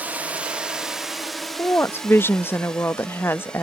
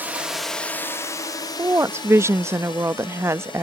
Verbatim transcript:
Who wants visions in a world that has